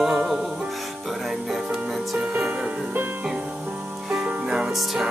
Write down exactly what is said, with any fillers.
but I never meant to hurt you. Now it's time.